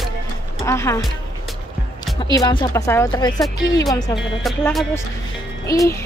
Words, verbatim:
Ajá. Y vamos a pasar otra vez aquí y vamos a ver otros lados. Y